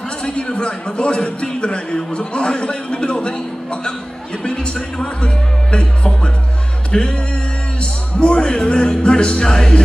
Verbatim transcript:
Strik je er vrij, maar het was een tien rijden, jongens. Oh, nee. Ik even bedoeld, hè? Je bent niet zenuwachtig? Nee, valt met. Het is moeilijk bescheiden.